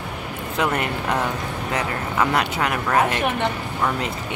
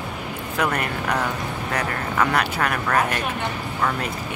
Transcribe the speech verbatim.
feeling uh, better. I'm not trying to brag or make